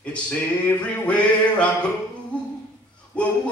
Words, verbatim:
It's everywhere I go. Whoa.